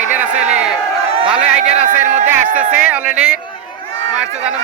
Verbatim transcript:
idea আছে ভালো idea আছে এর মধ্যে আসতেছে অলরেডি মারছে জানো